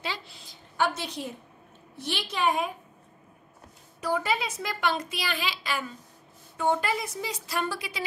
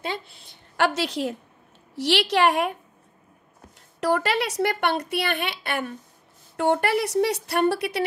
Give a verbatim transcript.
सकते हैं। अब देखिए ये क्या है, टोटल इसमें पंक्तियां हैं एम, टोटल इसमें स्तंभ कितने